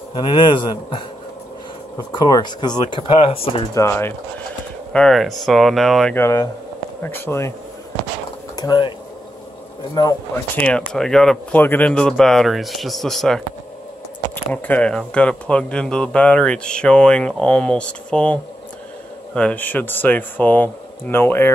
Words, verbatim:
And it isn't. Of course, because the capacitor died. Alright, so now I gotta... Actually, can I... No, I can't. I gotta plug it into the batteries. Just a sec. Okay, I've got it plugged into the battery. It's showing almost full. Uh, it should say full. No air.